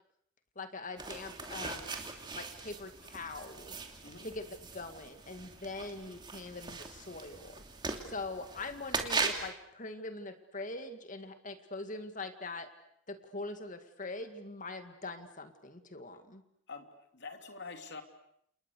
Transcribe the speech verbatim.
like a, a damp, uh, like paper towel to get them going, and then you can them in the soil. So I'm wondering if like putting them in the fridge and exposing them to like that, the coolness of the fridge might have done something to them. Um, that's what I saw